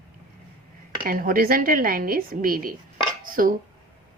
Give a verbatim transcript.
and horizontal line is B D. So